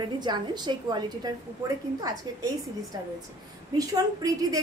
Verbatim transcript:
Already জানেন সেই কোয়ালিটিটার উপরে কিন্তু আজকের এই সিরিজটা রয়েছে। ভীষণ প্রিটি